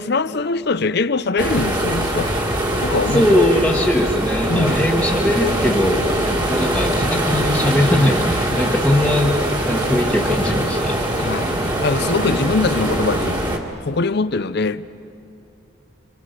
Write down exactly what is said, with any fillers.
フランスの人たちは英語喋れるんですか？そうらしいですね。まあ、英語喋れるけど、なんか、喋らない。なんか、そんな雰囲気を感じました。なんか、すごく自分たちの言葉に誇りを持ってるので、